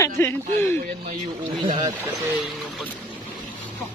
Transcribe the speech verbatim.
natin. Kung yan may uuwi lahat kasi yung pag